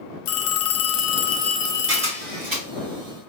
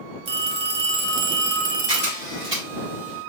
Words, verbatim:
(no speech)